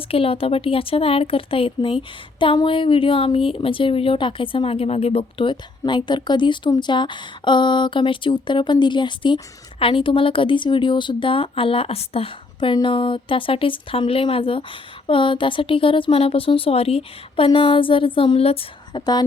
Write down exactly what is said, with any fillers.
केला होता, बट याच्यात ॲड करता येत नाही. त्यामुळे व्हिडिओ आम्ही म्हणजे व्हिडिओ टाकायचा मागे मागे बघतो आहेत, नाहीतर कधीच तुमच्या कमेंटची उत्तरं पण दिली असती आणि तुम्हाला कधीच व्हिडिओसुद्धा आला असता. पण त्यासाठीच थांबलं आहे माझं, त्यासाठी खरंच मनापासून सॉरी. पण जर जमलंच आता